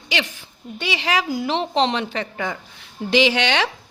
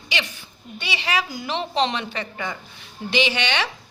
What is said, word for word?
if they have no common factor. They have